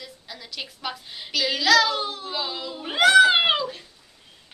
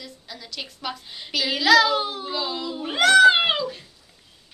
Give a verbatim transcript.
and the text box below. below.